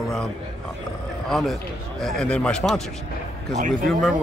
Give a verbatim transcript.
around uh, on it, and then my sponsors. Because if you remember